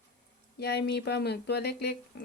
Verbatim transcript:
ยายมีปลาหมึกตัวเล็กๆ